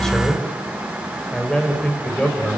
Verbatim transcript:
picture, and then I think the governor